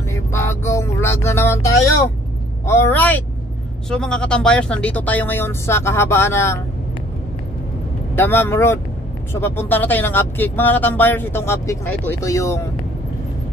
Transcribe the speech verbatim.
May bagong vlog na naman tayo. Alright. So mga katambayers, nandito tayo ngayon sa kahabaan ng Damam Road. So papunta na tayo ng Upkick. Mga katambayers, itong Upkick na ito, ito yung